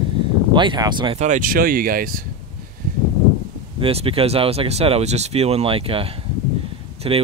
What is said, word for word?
lighthouse, and I thought I'd show you guys this because I was, like I said, I was just feeling like uh,